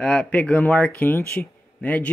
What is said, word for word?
uh, pegando ar quente, né, de